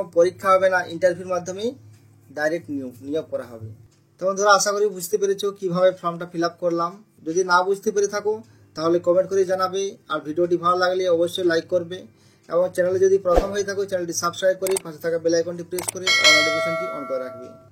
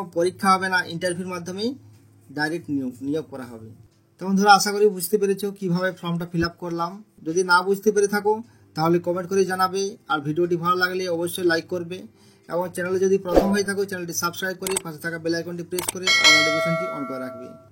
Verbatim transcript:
পরীক্ষা হবে না, ইন্টারভিউর মাধ্যমেই ডাইরেক্ট নিয়োগ নিয়োগ করা হবে। তো বন্ধুরা আশা করি বুঝতে পেরেছো কিভাবে ফর্মটা ফিল আপ করলাম। যদি না বুঝতে পেরে থাকো তাহলে কমেন্ট করে জানাবে, আর ভিডিওটি ভালো লাগলে অবশ্যই লাইক করবে, এবং চ্যানেলে যদি প্রথম হয়ে থাকো চ্যানেলটি সাবস্ক্রাইব করে পাশে থাকা বেল আইকনটি প্রেস করে নোটিফিকেশনটি অন করে রাখবে।